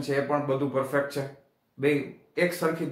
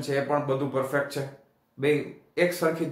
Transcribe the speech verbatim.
છે એ પણ બધું પરફેક્ટ છે, બે એક સરખી